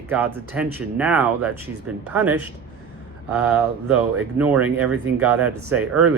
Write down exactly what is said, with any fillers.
God's attention now that she's been punished, uh, though ignoring everything God had to say earlier.